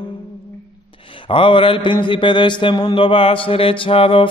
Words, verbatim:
Ahora el príncipe de este mundo va a ser echado